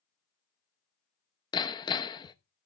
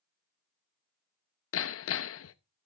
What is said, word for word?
(no speech)